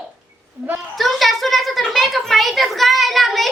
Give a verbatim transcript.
तुमच्या सुनाचं तर मेकअप माहीतच गळायला लागलंय.